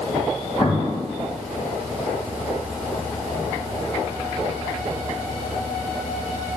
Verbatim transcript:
(no speech)